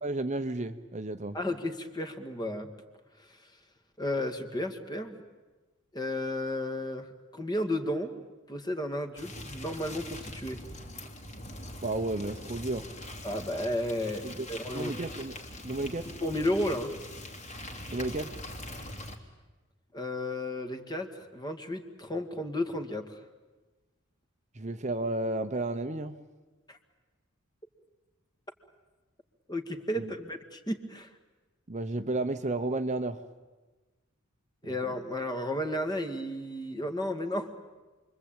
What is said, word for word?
Ouais, j'aime bien juger. Vas-y, à toi. Ah, ok, super. Bon, bah, euh, super, super. Euh, Combien de dents possède un adulte normalement constitué? Ah ouais, mais c'est trop dur. Ah, bah, Donne-moi les quatre. Donne-moi les quatre. pour mille euros là. Donne-moi les quatre. Euh, les quatre, vingt-huit, trente, trente-deux, trente-quatre. Je vais faire euh, appel à un ami, hein. Ok, t'appelles qui? Bah, j'appelle un mec, c'est la Roman Lerner. Et alors, alors Roman Lerner, il. Oh non, mais non!